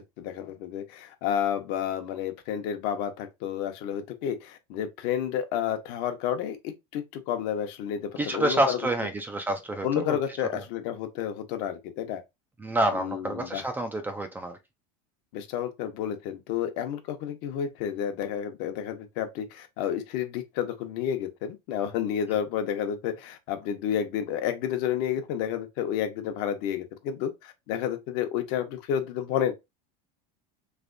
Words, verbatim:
দেখা যেত যে আ বা মানে ফ্রেন্ডের বাবা থাকতো। আসলে হইতো কি যে ফ্রেন্ড আ থাকার কারণে একটু, একটু কম দামে আসলে নিতে পারতেন। কিছুটা অন্য কারো সাশ্রয় কাছে হ্যাঁ, কিছুটা সাশ্রয় অন্য হইতো। কারো কাছে কিছুটা আসলে এটা হতে হতো না আরকি, তাই না? না, না অন্য কারো হুম, কাছে বাহ! সাধারণত এটা হইতো না আরকি। বেশ চমৎকার বলেছেন। তো এমন কখনো কি হয়েছে যে দেখা দে দেখা যাচ্ছে আপনি আ স্ত্রীর দিকটা যখন নিয়ে গেছেন, নেওয়া নিয়ে হুম, যাওয়ার পরে দেখা যাচ্ছে আপনি দুই এক দিন এক দিনের জন্য নিয়ে গেছেন, দেখা যাচ্ছে ওই এক দিনের ভাড়া দিয়ে গেছেন। কিন্তু দেখা যাচ্ছে যে ওইটা আপনি ফেরত দিতে মনে